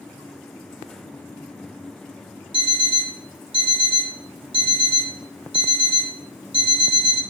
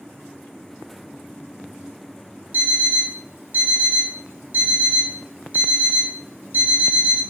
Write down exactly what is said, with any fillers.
(no speech)